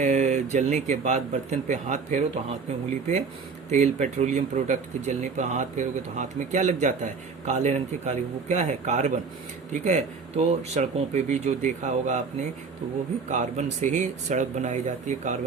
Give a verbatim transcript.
जलने के बाद बर्तन पे हाथ फेरो तो हाथ में उंगली पे तेल, पेट्रोलियम प्रोडक्ट के जलने पर हाथ फेरोगे तो हाथ में क्या लग जाता है? काले रंग के काले, वो क्या है? कार्बन। ठीक है, तो सड़कों पे भी जो देखा होगा आपने तो वो भी कार्बन से ही सड़क बनाई जाती है, कार्बन